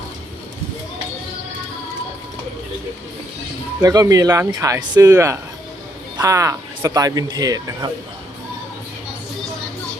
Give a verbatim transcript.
แล้วก็มีร้านขายเสื้อผ้าสไตล์วินเทจนะครับ